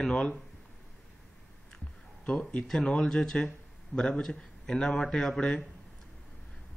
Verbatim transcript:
ethanol तो ethanol जे छे बराबर छे एना माटे आपणे